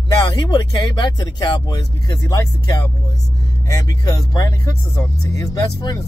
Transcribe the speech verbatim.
Now, he would have came back to the Cowboys because he likes the Cowboys and because Brandon Cooks is on the team. His best friend is